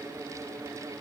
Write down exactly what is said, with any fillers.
(no speech)